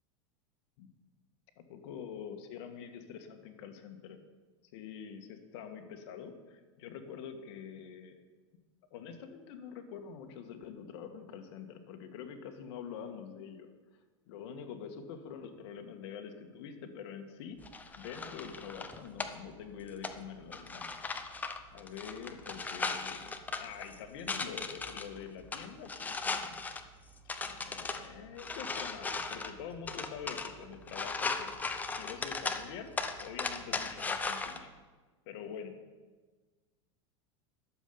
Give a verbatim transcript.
¿A poco sí era muy estresante en call center? Sí, sí estaba muy pesado. Yo recuerdo que, honestamente no recuerdo mucho acerca de tu trabajo en call center, porque creo que casi no hablábamos de ello. Lo único que supe fueron los problemas legales que tuviste, pero en sí, dentro del trabajo, no, no tengo idea de cómo eran las llamadas. A ver, porque... Ah, y también lo, lo de la tienda, pues, eh, es cuestionable, porque todo el mundo sabe que con el trabajo de negocio familiar, obviamente es un trabajo en línea. Pero bueno,